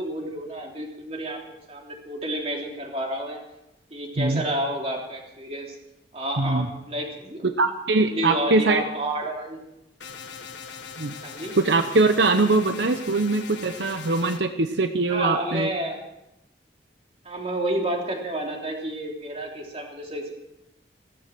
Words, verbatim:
बोलो ना, बिल्कुल मेरी आंखों के सामने टोटल इमेजिन करवा रहा हूँ मैं कि कैसा रहा होगा आपका एक्सपीरियंस। आप लाइक कुछ आपके आपके साइड कुछ आपके और का अनुभव बताएं, स्कूल में कुछ ऐसा रोमांचक किस्से किए हो आपने? हाँ मैं वही बात करने वाला था कि मेरा किस्सा, मुझे